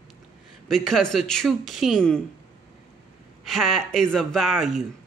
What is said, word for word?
because a true king ha- is a value.